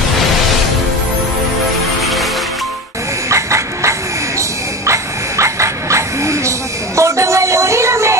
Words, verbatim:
കൊടുങ്ങല്ലൂരിലും